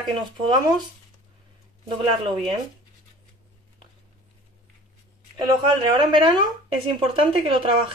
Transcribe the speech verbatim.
que nos podamos doblarlo bien. El hojaldre ahora en verano es importante que lo trabajemos